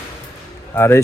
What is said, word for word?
আর এই